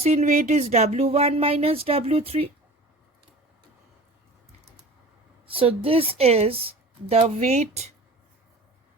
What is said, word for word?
in weight is W one minus W three. So this is the weight